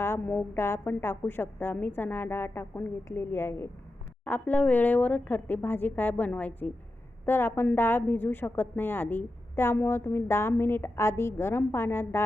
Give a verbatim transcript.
मूग डाळ पण टाकू शकता. मी चणा डाळ टाकून घेतलेली आहे. आपलं वेळेवरच ठरते भाजी काय बनवायची. तर आपण डाळ भिजू शकत नाही आधी, त्यामुळं तुम्ही दहा मिनिट आधी गरम पाण्यात डाळ